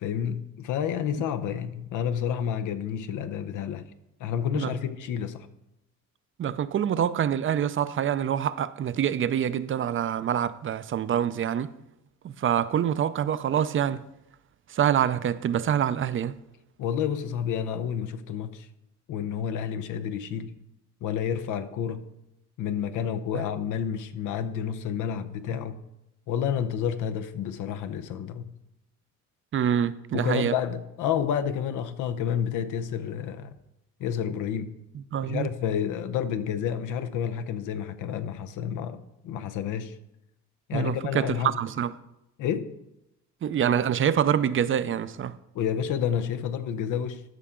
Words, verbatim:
فاهمني؟ فيعني صعبة يعني. أنا بصراحة ما عجبنيش الأداء بتاع الأهلي، احنا ما كناش لا، عارفين نشيل يا صاحبي. ده كان كل متوقع ان الاهلي يصعد، يعني اللي هو حقق نتيجه ايجابيه جدا على ملعب سان داونز يعني. فكل متوقع بقى خلاص يعني، سهل على كانت تبقى سهله على الاهلي يعني. والله بص يا صاحبي، أنا أول ما شفت الماتش وإن هو الأهلي مش قادر يشيل ولا يرفع الكورة من مكانه، وعمال مش معدي نص الملعب بتاعه، والله أنا انتظرت هدف بصراحة لسان داونز. امم ده وكمان حقيقه. بعد اه وبعد كمان اخطاء كمان بتاعت ياسر آه، ياسر ابراهيم. مش عارف آه، ضربة جزاء، مش عارف كمان الحكم ازاي ما حكم ما حس... ما ما حسبهاش يعني كمان كانت تتحسب الحكم. الصراحه، ايه؟ يعني انا شايفها ضربه جزاء يعني الصراحه. ويا باشا ده انا شايفها ضربة جزاء وش.